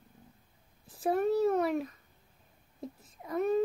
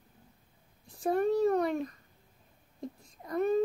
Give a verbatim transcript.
seventy-one. It's um